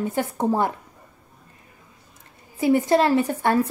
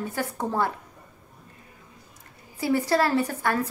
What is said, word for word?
Missus Kumar. See, Mister and Missus Ansari